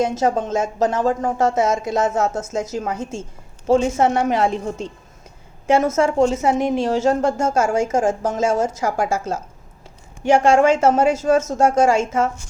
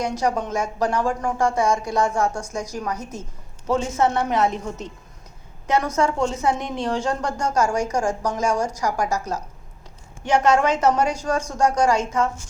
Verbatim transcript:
यांच्या बंगल्यात बनावट नोटा तयार केला जात असल्याची माहिती पोलिसांना मिळाली होती। त्यानुसार पोलिसांनी नियोजनबद्ध कारवाई करत बंगल्यावर छापा टाकला। या कारवाईत अमरेश्वर सुधाकर आयथा,